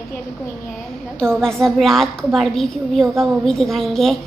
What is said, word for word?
कि अभी कोई नहीं आया मतलब। तो बस अब रात को बारबेक्यू भी होगा, वो भी दिखाएंगे।